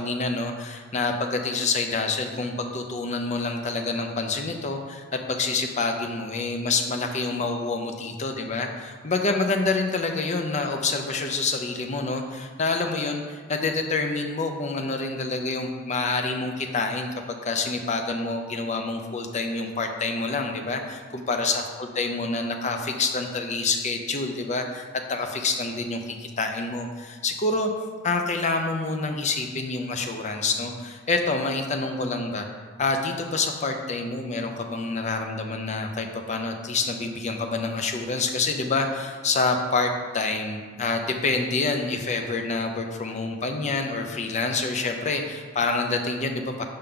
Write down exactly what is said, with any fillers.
kanina 'no, na pagdating sa side hustle kung pagtutuunan mo lang talaga ng pansin ito at pagsisipagin mo, eh, mas malaki yung makukuha mo dito, 'di ba? Kumbaga maganda rin talaga yun na obserbasyon sa sarili mo 'no, na alam mo yun, nade-determine mo kung ano rin talaga yung maaari mong kitain kapagka sinipagan mo, ginawa mong full-time yung part-time mo lang, 'di ba? Kumpara sa full-time mo na naka-fix lang talaga yung schedule, 'di ba? At naka-fix lang din yung kikitain mo. Siguro ah, kailangan mo munang isipin yung assurance, no? Eto, maitanong ko lang ba, ah, dito ba sa part-time mo, meron ka bang nararamdaman na kahit papaano at least nabibigyan ka ba ng assurance? Kasi 'di ba sa part-time, ah, depende yan if ever na work from home pa yan or freelancer, syempre, parang ang dating diyan, 'di ba,